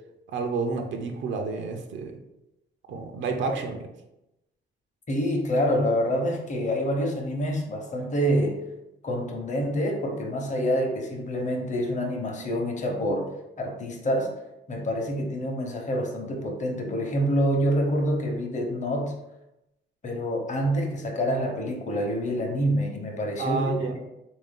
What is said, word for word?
algo, una película de este, con live action, digamos. Sí, claro, la verdad es que hay varios animes bastante contundentes, porque más allá de que simplemente es una animación hecha por artistas, me parece que tiene un mensaje bastante potente. Por ejemplo, yo recuerdo que vi Death Note, pero antes que sacaran la película, yo vi el anime y me pareció Ah, ya.